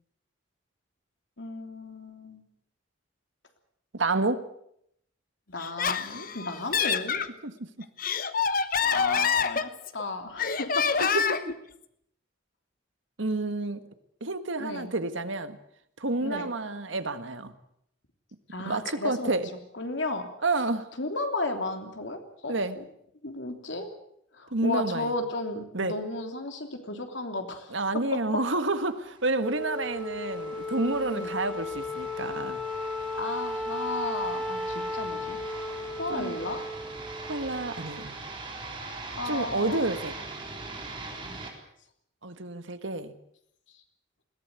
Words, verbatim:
음, 나무? 나, 나무? 아, 음, 힌트 하나 네. 드리자면, 동남아에 많아요. 아, 맞출 것 그래서 같아. 맞췄군요. 응, 동남아에 많다고요? 어? 네, 뭐지? 와, 동남아에. 저 좀 네. 너무 상식이 부족한가 봐. 아니에요. 왜냐면 우리나라에는 동물원을 가야 볼 수 있으니까. 아하, 아, 진짜 뭐지? 코알라? 콜라 아니에요. 좀 아, 어두운 색. 어두운 색에